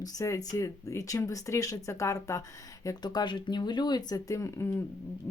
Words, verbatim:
Це, ці, і чим швидше ця карта, як то кажуть, нівелюється, тим